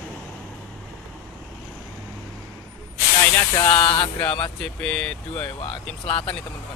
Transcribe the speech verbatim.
Nah ini ada Agra Mas J P dua ya, wah tim selatan nih teman-teman.